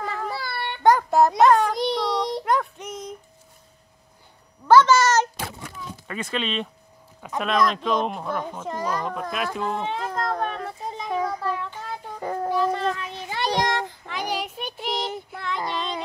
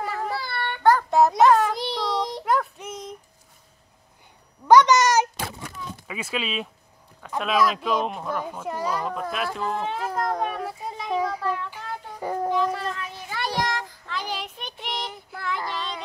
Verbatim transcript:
Mama, Luffy, Luffy. Bye bye. Lagi sekali. Assalamualaikum warahmatullahi wabarakatuh. Assalamualaikum warahmatullahi wabarakatuh. Selamat hari raya, Hari Fitri, Hari